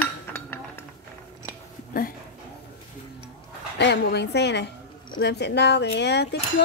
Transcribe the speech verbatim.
Đây. Đây là một bánh xe này. Rồi em sẽ đo cái kích thước